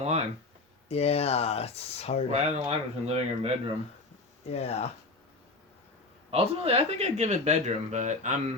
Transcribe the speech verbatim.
line. Yeah, it's hard. Right on the line between living room and bedroom. Yeah. Ultimately, I think I'd give it bedroom, but I'm